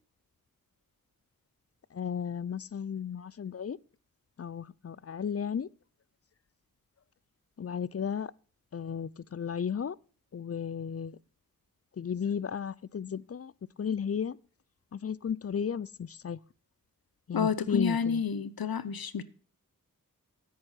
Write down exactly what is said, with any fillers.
آه مثلا عشر دقايق او او اقل يعني. وبعد كده آه تطلعيها وتجيبي بقى حتة زبدة بتكون اللي هي عارفة، هي تكون طرية بس مش سايحة، يعني اه تكون كريمي كده. يعني طالعة مش